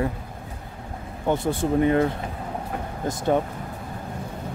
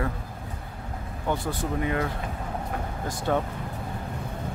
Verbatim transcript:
Also souvenir stop.